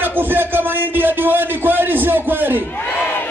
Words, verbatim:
Kufia kama India diwani, kweli sio kweli?